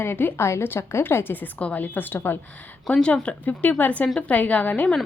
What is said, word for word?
అనేటివి ఆయిల్లో చక్కగా ఫ్రై చేసేసుకోవాలి. ఫస్ట్ ఆఫ్ ఆల్ కొంచెం ఫిఫ్టీ పర్సెంట్ ఫ్రై కాగానే మనం